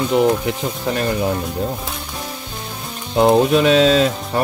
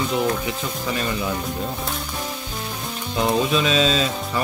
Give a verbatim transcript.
도 개척 산행을 나왔는데요. 어, 오전에